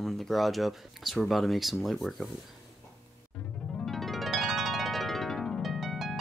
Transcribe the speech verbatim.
in the garage up, so we're about to make some light work of it.